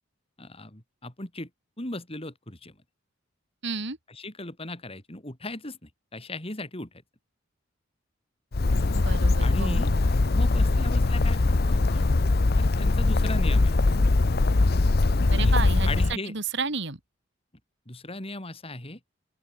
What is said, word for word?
अ, आपण चिटकून बसलेलो आहोत खुर्चीमध्ये. हं. अशी कल्पना करायची आणि उठायचंच नाही. कशाहीसाठी उठायचं नाही. बरोबर. आणि हो. मग बसल्या-बसल्या काय करायचं आपण? तर त्यांचा दुसरा नियम आहे. अरे वाह! आणि हे ह्याच्यासाठी दुसरा नियम. दुसरा नियम असा आहे